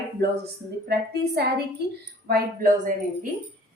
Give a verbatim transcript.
Blouse వస్తుంది. ప్రతి శారీకి వైట్ బ్లౌజ్ అనేది